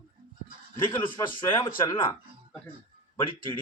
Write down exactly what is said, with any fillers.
लेकिन उस पर स्वयं चलना बड़ी टेढ़ी